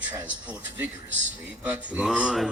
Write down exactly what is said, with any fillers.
transport vigorously, but... Come on.